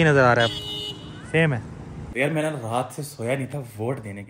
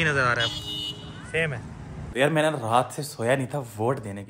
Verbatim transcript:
नजर आ रहा है, सेम है। यार मैंने रात से सोया नहीं था वोट देने के